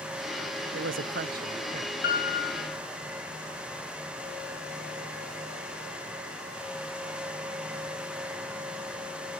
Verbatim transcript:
It was a fraction.